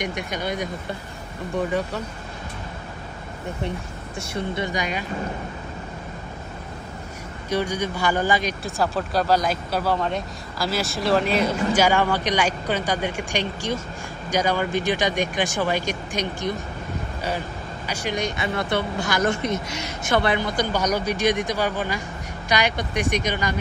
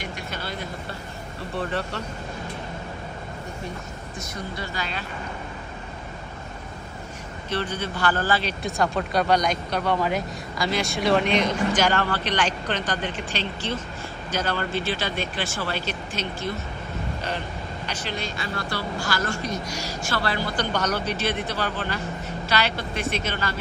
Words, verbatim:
খেলা হয়। দেখো তো বড় রকম, দেখেন কত সুন্দর জায়গা। কেউ যদি ভালো লাগে একটু সাপোর্ট করবা, লাইক করবা আমারে। আমি আসলে অনেক যারা আমাকে লাইক করেন তাদেরকে থ্যাংক ইউ, যারা আমার ভিডিওটা দেখলে সবাইকে থ্যাংক ইউ। আসলে আমি অত ভালো সবার মতন ভালো ভিডিও দিতে পারবো না, ট্রাই করতেছি, কারণ আমি